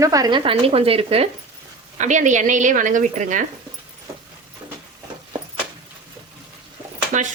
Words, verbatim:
இன்னும் பாருங்கள் தண்ணி கொஞ்சம் இருக்குது, அப்படியே அந்த எண்ணெயிலே வணங்க விட்டுருங்க.